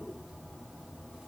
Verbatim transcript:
(no speech)